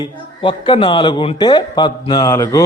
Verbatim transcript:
ఒక్క నాలుగు ఉంటే పద్నాలుగు.